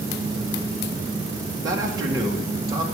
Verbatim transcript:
That afternoon, Tom